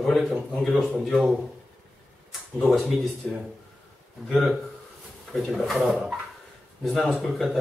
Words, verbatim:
В ролике он говорил, что он делал до восьмидесяти дырок в этих аппаратах. Не знаю, насколько это